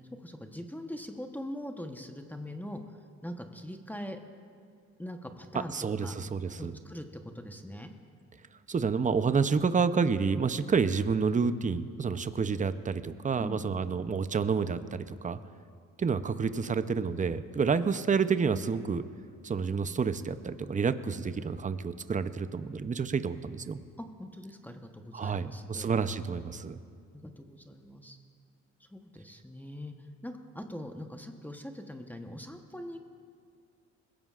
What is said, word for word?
そうかそうか、自分で仕事モードにするための、なんか切り替え、なんかパタあ、ーンとそうですかそうです。を作るってことですね。そうですね、あの、まあ、お話を伺う限り、まあ、しっかり自分のルーティン、その食事であったりとか、まあ、そのあの、まあ、お茶を飲むであったりとかっていうのは確立されてるので、ライフスタイル的にはすごくその自分のストレスであったりとかリラックスできるような環境を作られてると思うので、めちゃくちゃいいと思ったんですよ。あ、本当ですか。ありがとうございはい、ます。素晴らしいと思います。ありがとうございます。そうですね。なんか、あと、なんかさっきおっしゃってたみたいに、お散歩に